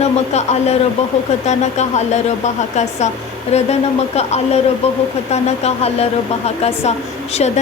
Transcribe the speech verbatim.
मका आलं रब हो खताना का हाल रब हा कासा रदन मका आलं रब हो खताना का हाल रब हा कासा शद